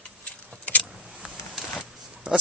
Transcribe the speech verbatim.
(no speech)